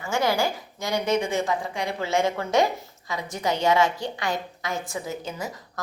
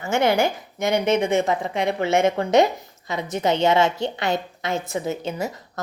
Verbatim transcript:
അങ്ങനെയാണ് ഞാൻ എന്ത് ചെയ്തത്, പത്രക്കാരെ പിള്ളേരെ കൊണ്ട് ഹർജി തയ്യാറാക്കി അയ അയച്ചത് എന്ന്